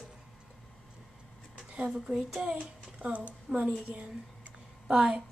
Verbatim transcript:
Have a great day. Oh, money again. Bye.